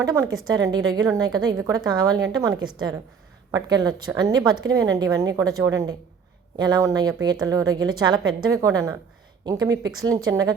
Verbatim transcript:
అంటే మనకి ఇస్తారండి. రొయ్యలు ఉన్నాయి కదా, ఇవి కూడా కావాలి అంటే మనకి ఇస్తారు, పట్టుకెళ్ళొచ్చు. అన్నీ బతికినవేనండి ఇవన్నీ కూడా. చూడండి ఎలా ఉన్నాయో పీతలు, రొయ్యలు చాలా పెద్దవి కూడా. ఇంకా మీ పిక్స్ని చిన్నగా